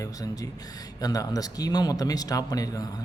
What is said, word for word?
தயவு செஞ்சு அந்த அந்த ஸ்கீமை மொத்தமே ஸ்டாப் பண்ணியிருக்காங்க.